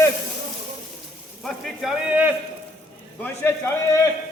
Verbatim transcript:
पस्तीस चाळीस दोनशे चाळीस